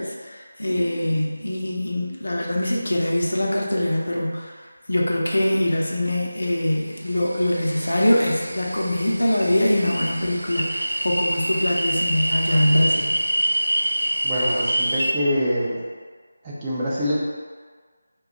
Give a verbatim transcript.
Eh, y, y la verdad ni siquiera he visto la cartelera, pero yo creo que ir al cine, eh, lo, lo necesario es la comidita, la vida y una buena película. ¿O cómo es tu plan de cine allá en Brasil? Bueno, resulta que aquí en Brasil